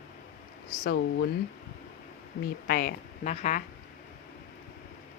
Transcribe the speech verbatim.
ศูนย์มีแปดนะคะ